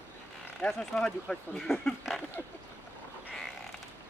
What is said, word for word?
De ezt most már hagyjuk, hogy forogjuk.